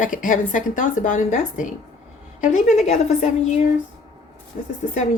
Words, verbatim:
second, having second thoughts about investing. Have they been together for seven years? This is the seven